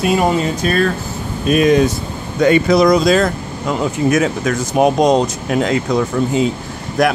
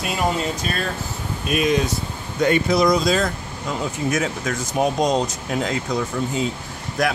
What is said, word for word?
Seen on the interior is the A-pillar over there. I don't know if you can get it, but there's a small bulge in the A-pillar from heat.